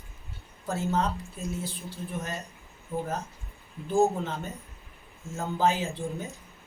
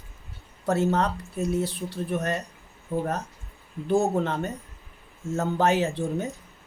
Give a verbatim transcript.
परिमाप के लिए सूत्र जो है होगा दो गुना में लंबाई या जोड़ में